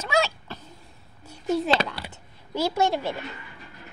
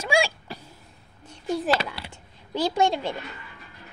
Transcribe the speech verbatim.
He said that. Replay the video.